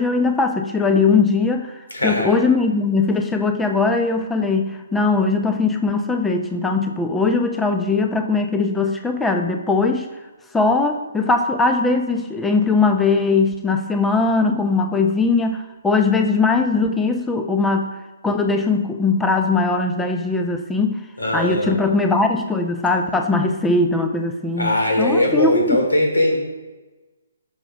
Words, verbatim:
eu ainda faço, eu tiro ali um dia. Eu, hoje mesmo, minha filha chegou aqui agora e eu falei, não, hoje eu tô a fim de comer um sorvete. Então, tipo, hoje eu vou tirar o dia para comer aqueles doces que eu quero. Depois, só, eu faço, às vezes, entre uma vez na semana, como uma coisinha, ou às vezes mais do que isso, uma, quando eu deixo um, um prazo maior, uns dez dias assim, ah. aí eu tiro para comer várias coisas, sabe? Faço uma receita, uma coisa assim. Ah, então, é, assim, é bom. Eu... Então tem, tem